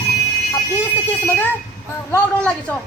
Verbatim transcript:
अब बीस इक्कीस में लॉकडाउन लगी